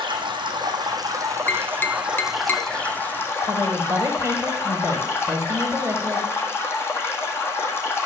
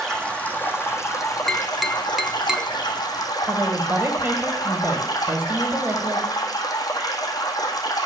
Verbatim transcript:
Cover with buttered paper and bake, basting with a liquid.